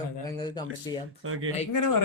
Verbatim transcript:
Comment ചെയ്യാം.